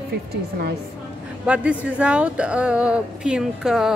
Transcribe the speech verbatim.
fifty is nice. But this without uh, pink uh,